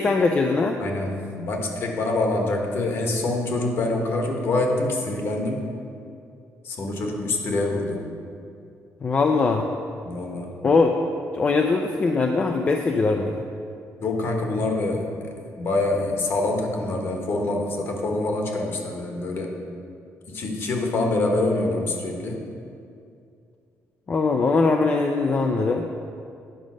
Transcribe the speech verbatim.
Sen kaçırdın ha? Aynen. Maç direkt bana bağlanacaktı. En son çocuk, ben o kadar çok dua ettim ki sinirlendim. Sonra çocuk üst direğe vurdu. Valla. Valla. O oynadığı filmlerde hani besteciler mi? Yok kanka, bunlar da bayağı sağlam takımlardı. Yani forma, zaten forma falan çıkarmışlar. Yani böyle iki, iki yıldır falan beraber oynuyorlar sürekli. Allah Allah, ona rağmen elini anladı.